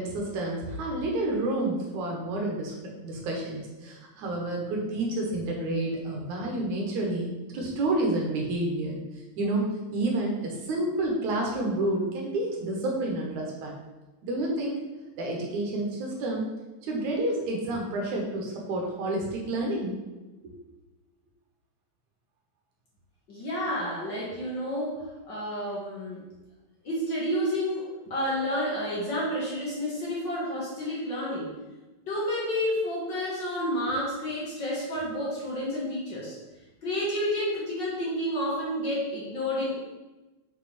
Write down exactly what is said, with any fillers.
systems have little room for moral dis- discussions. However, good teachers integrate a value naturally through stories and behavior. You know, even a simple classroom rule can teach discipline and respect. Do you think the education system should reduce exam pressure to support holistic learning? Yeah, like you know, um, it's reducing uh, learn uh, exam pressure is necessary for hostelic learning. Too many focus on marks create stress for both students and teachers. Creativity and critical thinking often get ignored in